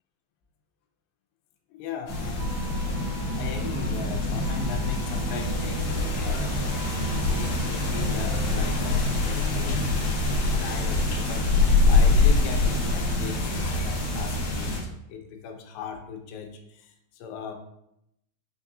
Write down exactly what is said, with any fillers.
Yeah, I agree that online learning sometimes makes it hard. It can feel uh, like a virtual library, but I didn't get enough breaks from classic teams. It becomes hard to judge. So, uh,